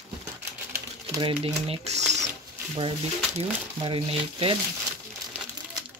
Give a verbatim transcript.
breading mix barbecue marinated.